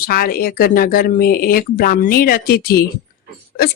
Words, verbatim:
सार एक नगर में एक ब्राह्मणी रहती थी।